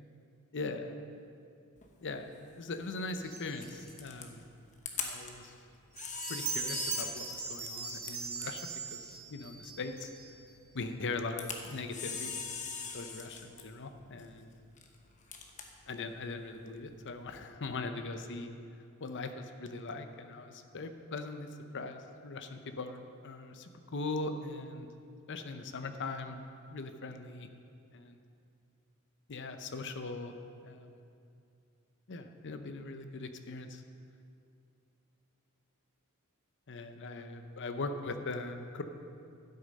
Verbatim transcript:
Yeah. Yeah, it was a, it was a nice experience. Um, I was pretty curious about what was going on in Russia because, you know, in the States, we hear a lot of negativity towards Russia in general, and I didn't, I didn't really believe it, so I wanted, wanted to go see what life was really like, and I was very pleasantly surprised. Russian people are, are super cool, and especially in the summertime, really friendly, and yeah, social. Yeah, it'll be a really good experience. And I I worked with uh,